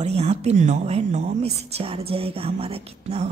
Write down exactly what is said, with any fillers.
और यहाँ पे नौ है, नौ में से चार जाएगा हमारा कितना